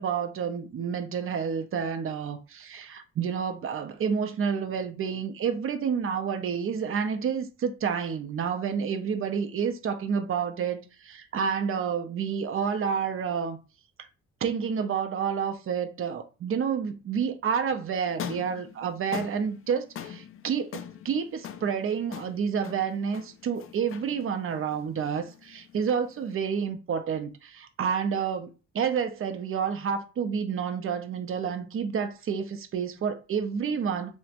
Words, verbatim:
about um, mental health and uh, you know uh, emotional well-being, everything nowadays, and it is the time now when everybody is talking about it, and uh, we all are uh, thinking about all of it. Uh, you know we are aware, we are aware, and just keep keep spreading uh, this awareness to everyone around us is also very important. And uh, as I said, we all have to be non-judgmental and keep that safe space for everyone